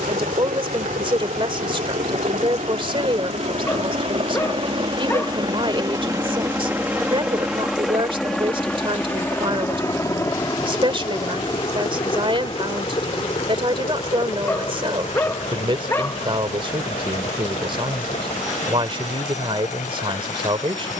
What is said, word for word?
and have always been considered less instructed, and therefore sillier of course than most books, even for my age and sex, one would have thought the worse than wasted time to inquire into them, especially when I confess, as I am bound to do, that I do not well know myself. Admit infallible certainty in the physical sciences. Why should you deny it in the science of salvation?